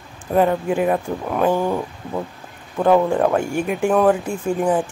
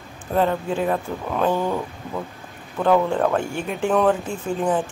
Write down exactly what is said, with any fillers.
अगर अब गिरेगा तो वहीं बहुत बुरा बोलेगा भाई, ये गेटिंग ओवर टी फीलिंग आती है।